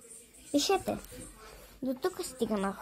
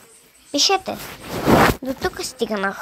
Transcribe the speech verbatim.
Пишете. До тук стигнах.